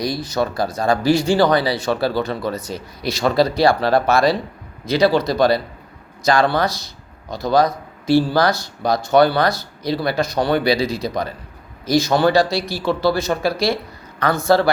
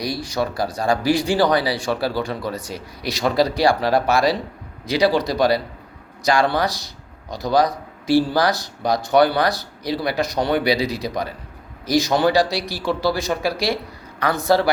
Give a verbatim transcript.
এই সরকার যারা বিশ দিনও হয় নাই সরকার গঠন করেছে, এই সরকারকে আপনারা পারেন যেটা করতে পারেন, চার মাস অথবা তিন মাস বা ছয় মাস এরকম একটা সময় বেঁধে দিতে পারেন। এই সময়টাতে কি করতে হবে সরকারকে? আনসার